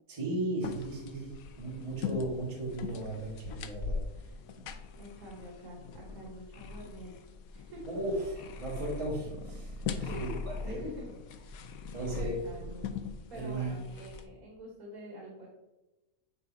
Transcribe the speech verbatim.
Sí, sí, sí, sí. Mu- Mucho, mucho frío barrenche, sí, de acuerdo. Acá, acá, acá hay mucho aguardiente. Uf, más fuerte aún. Fuerte. No Sí, sé. acá. Pero bueno, Hermano. eh, en gustos de alcohol.